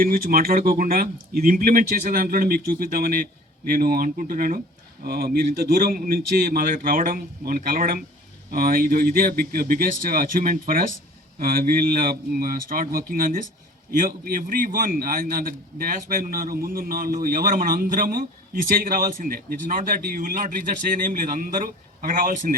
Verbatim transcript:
దీని గురించి మాట్లాడుకోకుండా ఇది ఇంప్లిమెంట్ చేసే దాంట్లోనే మీకు చూపిద్దామని నేను అనుకుంటున్నాను. మీరు ఇంత దూరం నుంచి మా దగ్గర రావడం, మమ్మల్ని కలవడం, ఇది ఇదే big biggest achievement for us. We'll start working on this. Every one dash పైన ఉన్నారు, ముందున్న వాళ్ళు ఎవరు, మన అందరము ఈ స్టేజ్కి రావాల్సిందే. It's not that you will not reach that stage, ఏం లేదు, అందరూ అక్కడ రావాల్సిందే.